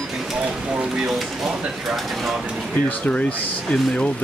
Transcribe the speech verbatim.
All four wheels on the track and not in the He used to race in the old